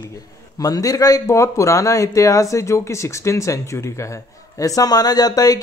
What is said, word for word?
मंदिर का एक बहुत पुराना इतिहास है जो कि सिक्सटीन सेंचुरी का है। ऐसा माना जाता है